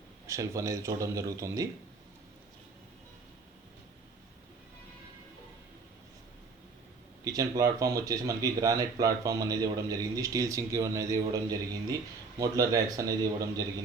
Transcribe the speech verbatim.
Shelf అనేది చూడడం జరుగుతుంది. కిచెన్ ప్లాట్ఫామ్ వచ్చేసి మనకి గ్రానైట్ ప్లాట్ఫామ్ అనేది ఇవ్వడం జరిగింది. స్టీల్ సింక్ అనేది ఇవ్వడం జరిగింది. మోడ్యులర్ ర్యాక్స్ అనేది ఇవ్వడం జరిగింది.